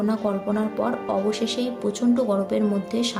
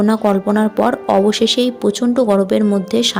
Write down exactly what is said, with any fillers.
কল্পনার পর অবশেষে এই প্রচণ্ড গরমের মধ্যে